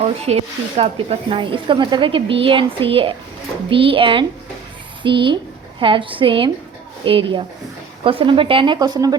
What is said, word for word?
और शेप सी का आपके पास ना है, इसका मतलब है कि B and C B and C have same area. Question number ten है। Question number